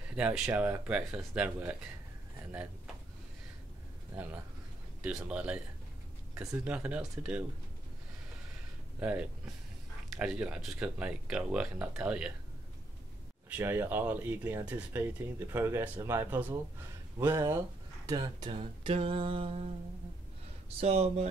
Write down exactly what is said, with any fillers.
Now shower, breakfast, then work, and then, I don't know, do some more later, because there's nothing else to do. Right, I, you know, I just couldn't like go to work and not tell you. Sure you're all eagerly anticipating the progress of my puzzle? Well, dun dun dun, so much